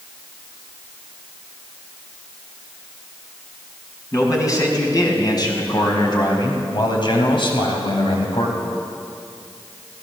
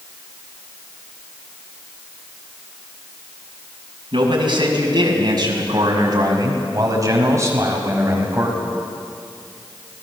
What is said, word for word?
"Nobody said you did," answered the coroner dryly, while a general smile went around the courtroom.